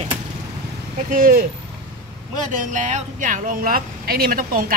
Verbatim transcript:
ก็คือเมื่อดึงแล้วทุกอย่างลงล็อกไอ้นี่มันต้องตรงกัน